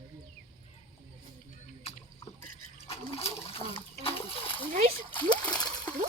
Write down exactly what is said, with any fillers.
Guys, look, look.